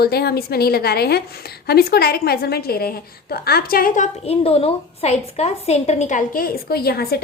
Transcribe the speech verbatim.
बोलते हैं हम इसमें नहीं लगा रहे हैं, हम इसको डायरेक्ट मेजरमेंट ले रहे हैं। तो आप चाहे तो आप इन दोनों साइड्स का सेंटर निकाल के इसको यहाँ से